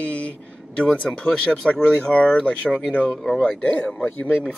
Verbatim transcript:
doing some push-ups like really hard, like showing, you know, or like, damn, like you made me